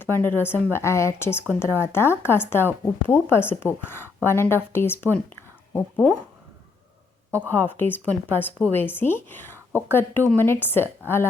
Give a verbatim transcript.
చింతపండు రసం యాడ్ చేసుకున్న తర్వాత కాస్త ఉప్పు పసుపు one and half tea spoon ఉప్పు ఒక హాఫ్ టీ స్పూన్ పసుపు వేసి ఒక టూ మినిట్స్ అలా